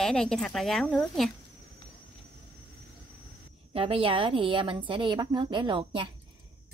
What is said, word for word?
Để đây cho thật là ráo nước nha. Rồi bây giờ thì mình sẽ đi bắt nước để luộc nha.